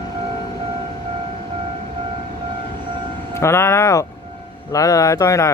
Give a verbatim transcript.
来来来，来了来，终于来了。